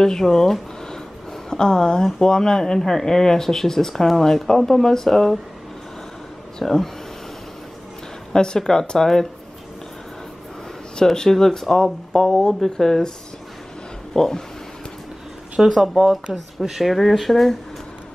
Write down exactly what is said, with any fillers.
visual. Uh, well, I'm not in her area, so she's just kind of like all by myself. So I took her outside. So she looks all bald because, well, she looks all bald because we shaved her yesterday.